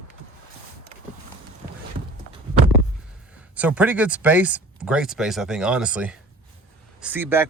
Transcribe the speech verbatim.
So pretty good space. Great space, I think, honestly. Seat back